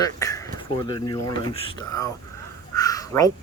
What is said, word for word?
for the New Orleans style shrimp.